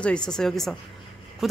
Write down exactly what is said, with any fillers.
져 있어서 여기서